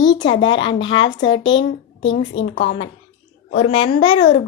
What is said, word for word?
each other and have certain things in common. ஒரு member ஒரு